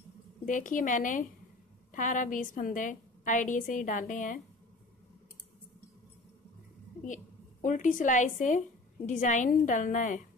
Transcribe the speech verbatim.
देखिए मैंने अठारह बीस फंदे आईडिया से ही डाले हैं। ये उल्टी सिलाई से डिज़ाइन डालना है।